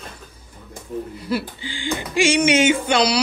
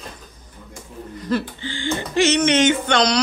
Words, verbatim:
He needs some